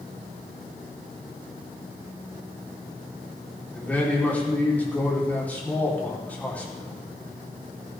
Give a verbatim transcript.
And then he must needs go to that smallpox hospital